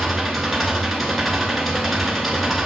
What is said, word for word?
(no speech)